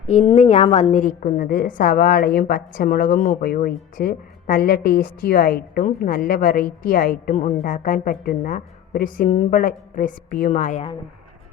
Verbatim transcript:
ഇന്ന് ഞാൻ വന്നിരിക്കുന്നത് സവാളയും പച്ചമുളകും ഉപയോഗിച്ച് നല്ല ടേസ്റ്റിയായിട്ടും നല്ല വെറൈറ്റി ആയിട്ടും ഉണ്ടാക്കാൻ പറ്റുന്ന ഒരു സിമ്പിൾ റെസിപ്പിയുമായാണ്.